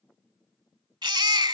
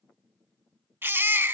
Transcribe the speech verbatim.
(no speech)